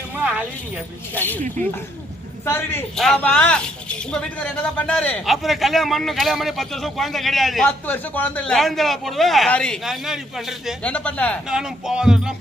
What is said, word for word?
சரிடி. ஆமா, உங்க வீட்டுக்காரர் என்னதான் பண்ணாரு? அப்புறம் கல்யாணம் பண்ணணும். கல்யாணம் பண்ணி பத்து வருஷம் குழந்தை கிடையாது. பத்து வருஷம் குழந்தை இல்ல. குழந்தை போடுவேன். சரி, நான் என்ன பண்றது? என்ன பண்ண? நானும் போவாதெல்லாம்